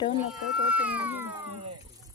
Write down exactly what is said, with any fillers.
turn up